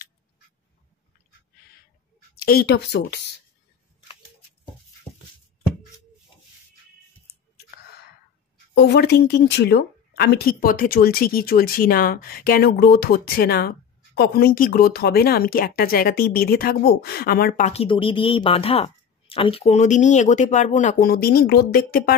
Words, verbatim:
Eight of Swords. Overthinking ছিল, আমি ঠিক পথে চলছি কি চলছি না, কেন গ্রোথ হচ্ছে না, কখনোই কি গ্রোথ হবে না, আমি কি একটা জায়গাতেই বেঁধে থাকবো, আমার পাখি দড়ি দিয়েই বাঁধা, আমি কি কোনোদিনই এগোতে পারবো না, কোনোদিনই গ্রোথ দেখতে পারবো